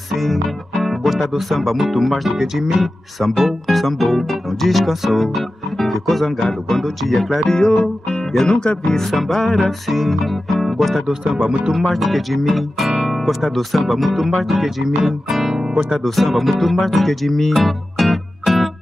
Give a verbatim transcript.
sim. Gosta do samba muito mais do que de mim. Sambou, sambou, não descansou. Ficou zangado quando o dia clareou. Eu nunca vi sambar assim. Gosta do samba muito mais do que de mim. Gosta do samba muito mais do que de mim. Gosta do samba muito mais do que de mim.